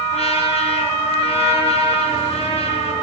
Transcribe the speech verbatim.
(no speech)